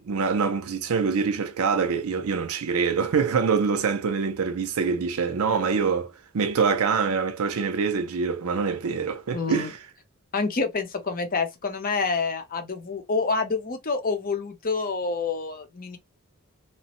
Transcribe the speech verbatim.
una, una composizione così ricercata che io, io non ci credo quando lo sento nelle interviste che dice no, ma io metto la camera, metto la cinepresa e giro, ma non è vero. Mm. Anch'io penso come te, secondo me ha dovu- o ha dovuto o voluto minimizzare